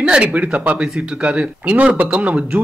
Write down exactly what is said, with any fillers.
பின்னாடி போயிட்டு தப்பா பேசிட்டு இருக்காரு. இன்னொரு பக்கம் நம்ம